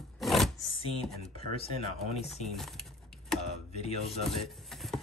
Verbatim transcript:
seen in person. I only seen uh, videos of it.